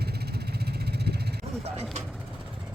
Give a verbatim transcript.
(no speech)